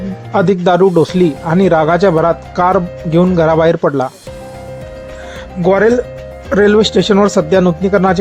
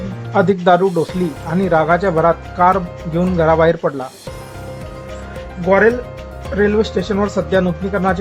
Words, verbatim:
अधिक दारू डोसली आणि रागाच्या भरात कार घेऊन घराबाहेर पडला. ग्वारेल रेल्वे स्टेशनवर सध्या नूतनीकरणाचे